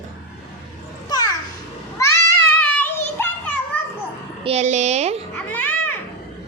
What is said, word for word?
ಎಲೆ